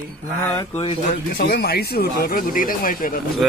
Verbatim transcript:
নহয় কৰি চবে মাৰিছো তহঁতৰ গোটেইকেইটাক মাৰিছো এটা